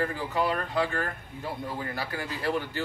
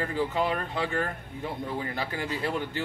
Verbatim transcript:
to go call her, hug her. You don't know when you're not going to be able to do